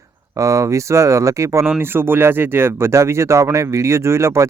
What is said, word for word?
વિશ્વાસ લકી પનોની શું બોલ્યા છે તે બધા વિશે તો આપણે વિડીયો જોઈ લો, પછી